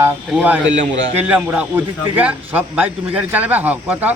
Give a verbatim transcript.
তেলিয়ামুড়া উদিক থেকে সব ভাই তুমি গাড়ি চালাবে হ্যাঁ কত